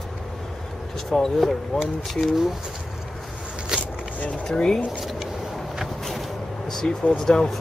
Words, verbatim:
Just follow the other. One, two, and three. The seat folds down